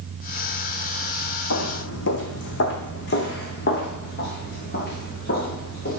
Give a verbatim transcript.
(no speech)